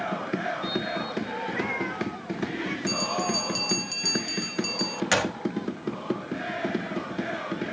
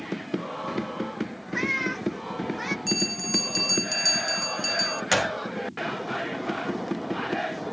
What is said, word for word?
(no speech)